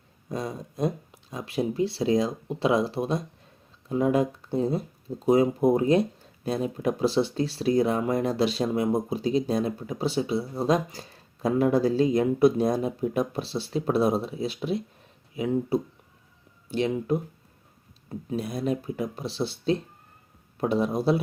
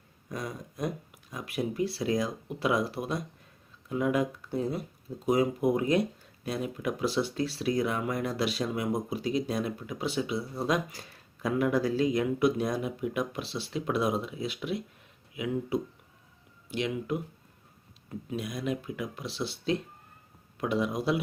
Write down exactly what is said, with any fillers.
Option B ಸರಿಯಾದ ಉತ್ತರ ಆಗುತ್ತೆ. ಹೌದಾ? ಕನ್ನಡ ಕುವೆಂಪು ಅವರಿಗೆ ಜ್ಞಾನಪೀಠ ಪ್ರಶಸ್ತಿ ಶ್ರೀ ರಾಮಾಯಣ ದರ್ಶನಂ ಎಂಬ ಕೃತಿಗೆ ಜ್ಞಾನಪೀಠ ಪ್ರಶಸ್ತಿ. ಹೌದಾ? ಕನ್ನಡದಲ್ಲಿ ಎಂಟು ಜ್ಞಾನಪೀಠ ಪ್ರಶಸ್ತಿ ಪಡೆದವರು ಅದಾರೆ. ಎಷ್ಟು ರೀ? ಎಂಟು ಎಂಟು ಜ್ಞಾನಪೀಠ ಪ್ರಶಸ್ತಿ ಪಡೆದಾರ. ಹೌದಲ್ರಿ?